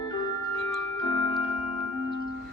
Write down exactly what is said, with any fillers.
(no speech)